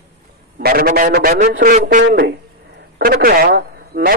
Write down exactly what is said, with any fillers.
మరణం ఆయన బంధించలేకపోయింది. కనుక